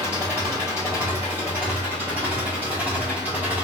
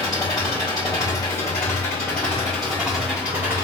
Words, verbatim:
(no speech)